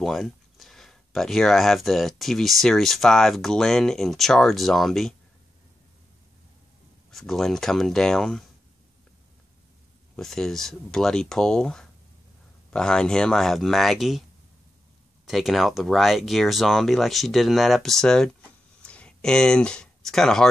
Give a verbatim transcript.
one. But here I have the T V Series five Glenn in Charge Zombie, with Glenn coming down with his bloody pole. Behind him I have Maggie taking out the Riot Gear zombie like she did in that episode. And it's kind of hard